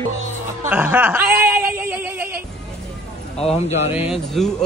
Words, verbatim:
अब हम जा रहे हैं जू।